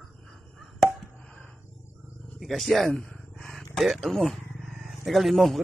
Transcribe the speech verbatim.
Tigas yan. Eh, ano mo? Nagalin mo.